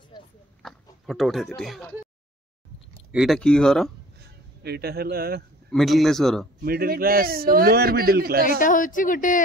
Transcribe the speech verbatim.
photo उठे दे एटा की घर एटा हला मिडिल क्लास घर middle class lower middle class एटा होची गुटे